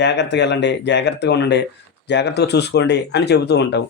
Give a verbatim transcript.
జాగ్రత్తగా వెళ్ళండి, జాగ్రత్తగా ఉండండి, జాగ్రత్తగా చూసుకోండి అని చెబుతూ ఉంటాము.